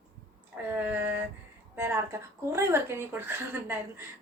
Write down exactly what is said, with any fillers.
വേറെ ആർക്കാ കുറേ പേർക്ക് എനിക്ക് കൊടുക്കണമെന്നുണ്ടായിരുന്നു.